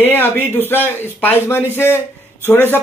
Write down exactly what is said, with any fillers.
ये अभी दूसरा स्पाइस मनी से सोने से